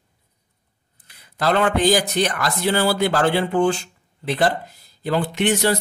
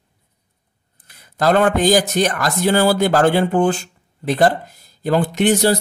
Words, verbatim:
তাহলে আমরা পেয়ে যাচ্ছি আশি জনের মধ্যে বারো জন পুরুষ বেকার এবং তিরিশ জন